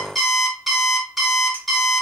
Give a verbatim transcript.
(no speech)